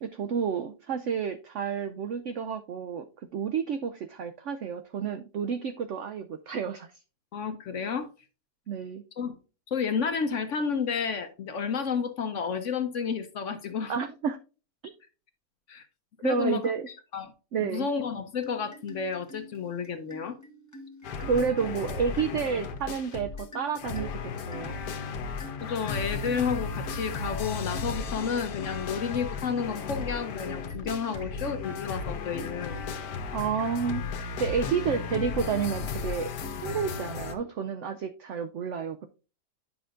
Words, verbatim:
네 저도 사실 잘 모르기도 하고 그 놀이기구 혹시 잘 타세요? 저는 놀이기구도 아예 못 타요 사실. 아, 그래요? 네. 저, 저도 옛날엔 잘 탔는데, 이제 얼마 전부터인가 어지럼증이 있어가지고. 아 그래도 그러면 뭐 그렇게 이제 막 네. 무서운 건 없을 것 같은데, 어쩔 줄 모르겠네요. 그래도 뭐 애기들 타는데 더 따라다니시겠어요? 그죠. 애들하고 같이 가고 나서부터는 그냥 놀이기구 타는 건 포기하고 그냥 구경하고 쇼 위주라서 저희는. 아 근데 애기들 데리고 다니면 되게 힘들지 않아요? 저는 아직 잘 몰라요. 그